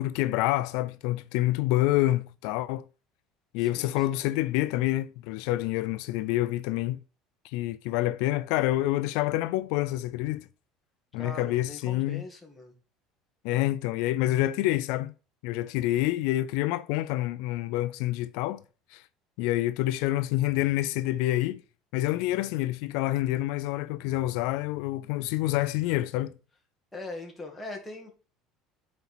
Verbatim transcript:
por quebrar, sabe? Então, tipo, tem muito banco, tal. E aí você falou do C D B também, né? Pra deixar o dinheiro no C D B, eu vi também que, que vale a pena. Cara, eu, eu deixava até na poupança, você acredita? Na minha Ah, cabeça, nem sim. compensa, mano. É, então, e aí, mas eu já tirei, sabe? Eu já tirei, e aí eu criei uma conta num, num banco assim, digital, e aí eu tô deixando assim, rendendo nesse C D B aí, mas é um dinheiro assim, ele fica lá rendendo, mas a hora que eu quiser usar, eu, eu consigo usar esse dinheiro, sabe? É, então, é, tem.